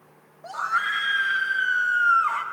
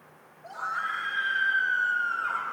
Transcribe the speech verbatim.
(no speech)